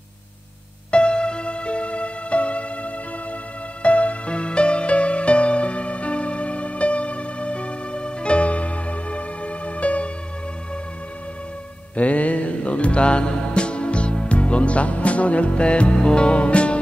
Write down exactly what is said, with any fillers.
E lontano, lontano nel tempo